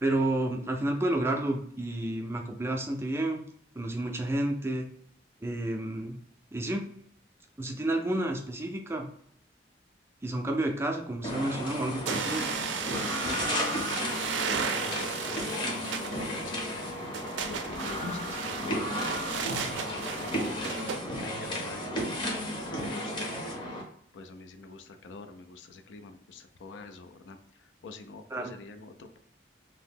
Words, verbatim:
pero al final pude lograrlo y me acoplé bastante bien, conocí mucha gente, em, y sí, ¿usted tiene alguna específica? Quizá un cambio de casa, como usted mencionó, o algo parecido. Pues a mí sí me gusta el calor, me gusta ese clima, me gusta todo eso, ¿verdad? O si no, pues Claro. sería en otro.